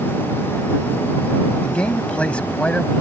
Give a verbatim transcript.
The game plays quite a